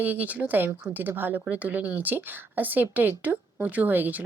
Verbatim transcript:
লেগে গেছিলো, তাই আমি খুন্তিতে ভালো করে তুলে নিয়েছি। আর শেপটা একটু উঁচু হয়ে গেছিলো।